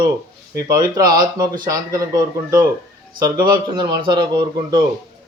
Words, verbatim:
మీ పవిత్ర ఆత్మకు శాంతికలను కోరుకుంటూ స్వర్గవాపు చెందిన మనసారా కోరుకుంటూ